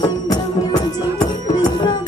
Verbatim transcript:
Jump, jump, jump, jump.